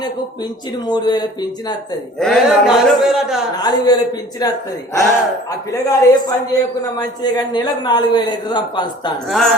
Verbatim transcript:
Pension మూడు వేల pension వస్తుంది, నాలుగు వేల పింఛన్ వస్తుంది. ఆ పిల్లగాడు ఏ పని చేయకుండా మంచిదే కానీ నెలకు నాలుగు వేలు అయితే సంపాదిస్తాను.